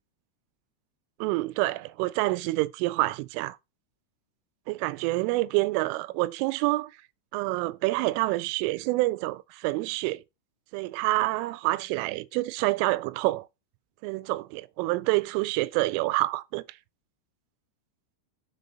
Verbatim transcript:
嗯，对，我暂时的计划是这样。那感觉那边的，我听说，呃，北海道的雪是那种粉雪，所以它滑起来就是摔跤也不痛，这是重点。我们对初学者友好。